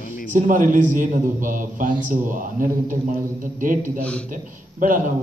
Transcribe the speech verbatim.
cinema release ಏನದು fans ಹನ್ನೆರಡು ಗಂಟೆಗೆ ಮಾಡೋದ್ರಿಂದ ಡೇಟ್ ಇದಾಗುತ್ತೆ, ಬೇಡ ನಾವು